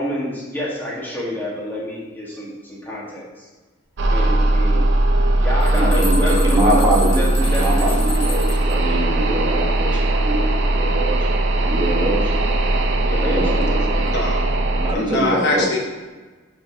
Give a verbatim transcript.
Romans, yes, I can show you that, but let me get some some context. I mean, I mean, y'all got to welcome my apologies. My apologies. No, actually,